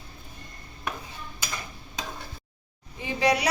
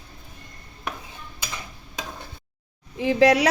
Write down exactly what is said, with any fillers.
ఈ బెల్లం